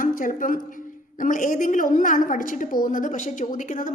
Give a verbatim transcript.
ചിലപ്പം നമ്മൾ ഏതെങ്കിലും ഒന്നാണ് പഠിച്ചിട്ട് പോകുന്നത്, പക്ഷെ ചോദിക്കുന്നത്